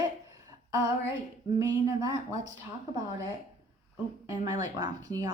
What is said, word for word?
All right, main event. Let's talk about it. Oh, and my light went off. Can you